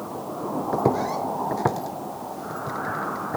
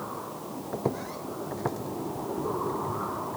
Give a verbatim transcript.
(no speech)